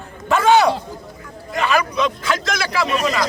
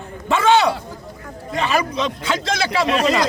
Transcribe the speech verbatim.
বাবা খাদ্য লেখা হবো না